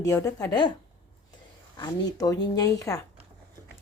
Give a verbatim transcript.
เดียวเด้อค่ะเด้ออันนี้ตัวใหญ่ๆค่ะ